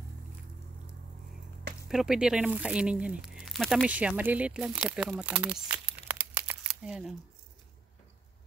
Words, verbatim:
Pero pwede rin naman kainin yan eh. Matamis siya. Maliliit lang siya pero matamis. Ayan o. Oh.